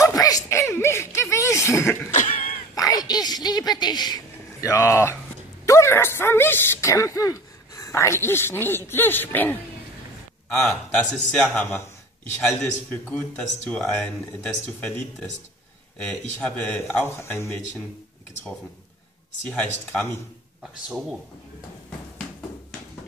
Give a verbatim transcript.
Du bist in mich gewesen, weil ich liebe dich. Ja. Du musst für mich kämpfen, weil ich niedlich bin. Ah, das ist sehr Hammer. Ich halte es für gut, dass du, ein, dass du verliebt bist. Äh, ich habe auch ein Mädchen getroffen. Sie heißt Grammy. Ach so.